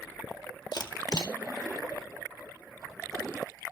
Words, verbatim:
(no speech)